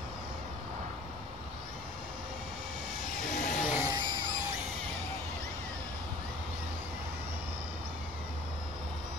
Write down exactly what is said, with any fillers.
(no speech)